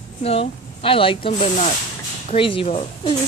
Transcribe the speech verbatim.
No, I like them, but not crazy about. Mm-hmm.